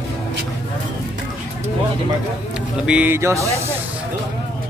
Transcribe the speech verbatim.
Lebih jos.